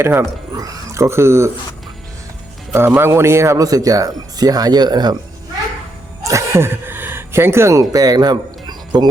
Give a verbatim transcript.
นะครับก็คือมางวดนี้ครับรู้สึกจะเสียหายเยอะนะครับแข้งเครื่องแตกนะครับผม